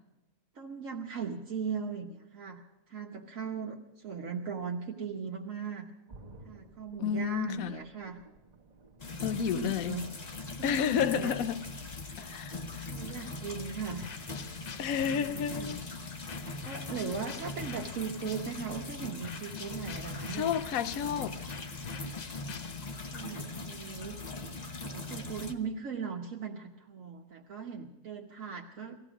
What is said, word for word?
ต้มยำไข่เจียวอย่างเงี้ยค่ะทานกับข้าวสวยร้อนๆคือดีมากๆทานข้าวหมูอืมย่างอย่าค่ะงเงี้ยค่ะเออหิวเลย อยากกินค่ะเอ่อหรือว่าถ้าเป็นแบบซีฟู้ดนะคะโอ้ที่เห็นมีซีฟู้ดหลายร้าน ชอบค่ะชอบซีฟู้ดยังไม่เคยลองที่บรรทัดทองแต่ก็เห็นเดินผ่านก็